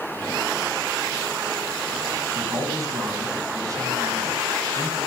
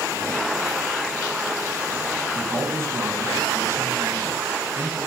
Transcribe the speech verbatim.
The bolt is drawn at the same angle.